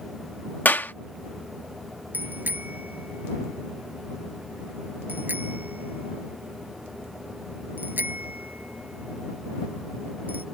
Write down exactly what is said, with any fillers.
(no speech)